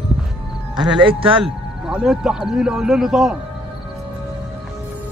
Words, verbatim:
انا لقيت تل. يعني انت حنين قول له طار.